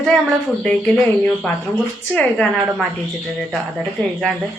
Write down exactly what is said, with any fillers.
ഇത് നമ്മൾ ഫുഡ് കഴിക്കൽ കഴിഞ്ഞു. പാത്രം കുറച്ച് കഴുകാൻ അവിടെ മാറ്റി വെച്ചിട്ടുണ്ട് കേട്ടോ. അതവിടെ കഴുകാണ്ട്